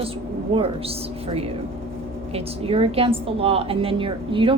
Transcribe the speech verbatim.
worse for you. It's you're against the law, and then you're you don't